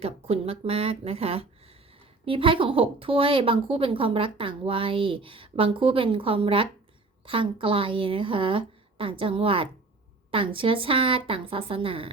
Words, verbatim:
กับคุณมากๆนะคะมีไพ่ของหกถ้วยบางคู่เป็นความรักต่างวัยบางคู่เป็นความรักทางไกลนะคะต่างจังหวัดต่างเชื้อชาติต่างศาสนา